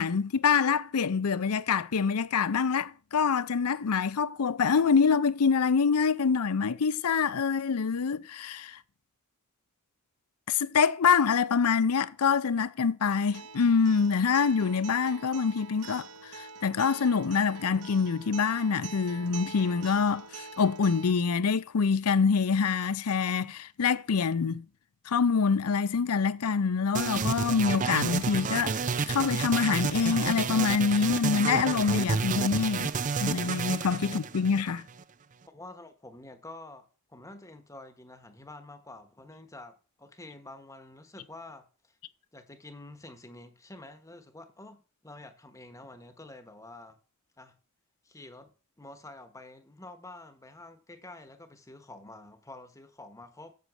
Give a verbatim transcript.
ที่บ้านละเปลี่ยนเบื่อบรรยากาศเปลี่ยนบรรยากาศบ้างละก็จะนัดหมายครอบครัวไปเออวันนี้เราไปกินอะไรง่ายๆกันหน่อยไหมพิซซ่าเอยหรือสเต็กบ้างอะไรประมาณเนี้ยก็จะนัดกันไปอืมแต่ถ้าอยู่ในบ้านก็บางทีปิงก็แต่ก็สนุกนะกับการกินอยู่ที่บ้านน่ะคือบางทีมันก็อบอุ่นดีไงได้คุยกันเฮฮาแชร์แลกเปลี่ยนข้อมูลอะไรซึ่งกันและกันแล้วเราก็มีโอกาสบางทีก็เข้าไปทำอาหารเองอะไรประมาณนี้มันได้อารมณ์ดีอ่ะพี่นี่ในความคิดของปิงอะค่ะผมว่าสำหรับผมเนี่ยก็ผมน่าจะเอนจอยกินอาหารที่บ้านมากกว่าเพราะเนื่องจากโอเคบางวันรู้สึกว่าอยากจะกินสิ่งสิ่งนี้ใช่ไหมแล้วรู้สึกว่าโอ้เราอยากทำเองนะวันนี้ก็เลยแบบว่าอ่ะขี่รถมอไซค์ออกไปนอกบ้านไปห้างใกล้ๆแล้วก็ไปซื้อของมาพอเราซื้อของมาครบ